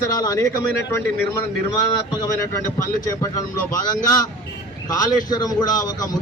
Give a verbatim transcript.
సంవత్సరాలు అనేకమైనటువంటి నిర్మాణ నిర్మాణాత్మకమైనటువంటి పనులు చేపట్టడంలో భాగంగా కాళేశ్వరం కూడా ఒక